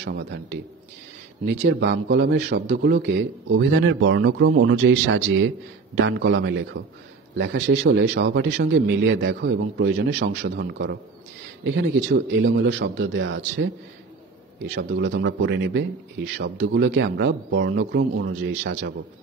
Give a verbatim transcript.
সমাধানটি। নিচের বাম কলামের শব্দগুলোকে অভিধানের বর্ণক্রম অনুযায়ী সাজিয়ে ডান কলামে লেখো। লেখা শেষ হলে সহপাঠীর সঙ্গে মিলিয়ে দেখো এবং প্রয়োজনে সংশোধন করো। এখানে কিছু এলোমেলো শব্দ দেওয়া আছে, এই শব্দগুলো তোমরা পড়ে নেবে। এই শব্দগুলোকে আমরা বর্ণক্রম অনুযায়ী সাজাবো।